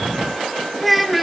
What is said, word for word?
Mama.